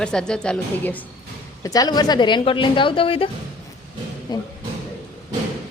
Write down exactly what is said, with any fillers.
વરસાદ જો ચાલુ થઈ ગયો છે તો ચાલુ વરસાદે રેનકોટ લઈને તો આવતો હોય તો